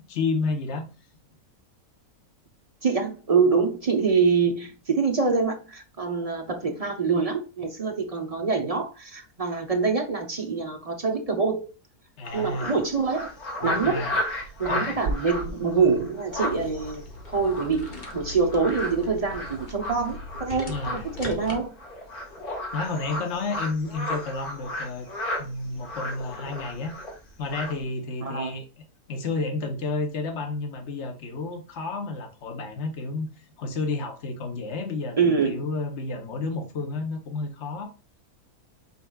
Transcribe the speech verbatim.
chim hay gì đó? Chị á? Ừ đúng, chị thì chị thích đi chơi thôi em ạ. Còn uh, tập thể thao thì lười lắm. Ngày xưa thì còn có nhảy nhót. Và gần đây nhất là chị uh, có chơi pickleball. Nhưng mà cũng buổi trưa ấy, nắng lắm. Nắng với cả mình buồn ngủ. Nên là chị uh, thôi để bị buổi chiều tối thì có thời gian để ngủ trông con. Các em, em thích chơi thể thao không? Nói hồi nãy em có nói em em chơi cầu lông được uh, một tuần là hai ngày á. Ngoài ra thì thì à. thì ngày xưa thì em từng chơi chơi đá banh, nhưng mà bây giờ kiểu khó mà lập hội bạn á, kiểu hồi xưa đi học thì còn dễ, bây giờ thì ừ. kiểu bây giờ mỗi đứa một phương á, nó cũng hơi khó.